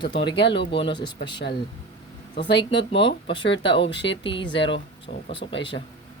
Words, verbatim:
Sa itong regalo, bonus espesyal. So, take note mo, pa-sure ta og City zero. So, pasok kayo siya.